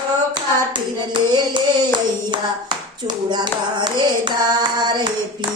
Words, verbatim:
खातिर ले ले अइहा चूड़ा लहरेदार हे